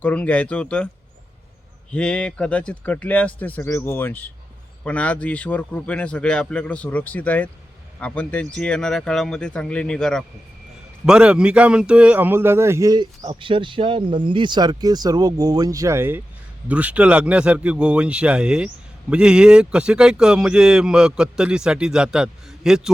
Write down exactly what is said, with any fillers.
करून घ्यायचं होतं. हे कदाचित कटले असते सगळे गोवंश, पण आज ईश्वर कृपेने सगळे आपल्याकडे सुरक्षित आहेत. आपण त्यांची येणाऱ्या काळामध्ये चांगली निगा राखू. बरं, मी काय म्हणतोय अमोल दादा, हे अक्षरशः नंदीसारखे सर्व गोवंश आहे, दृष्ट लागण्यासारखे गोवंश आहे. म्हणजे हे कसे काही क म्हणजे कत्तलीसाठी जातात हे